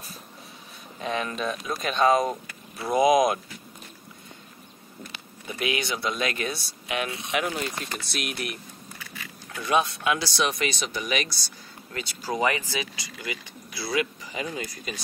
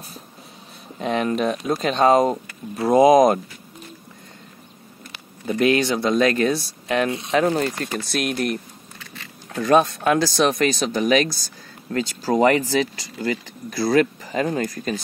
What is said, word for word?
And uh, look at how broad the base of the leg is, and I don't know if you can see the rough undersurface of the legs, which provides it with grip. I don't know if you can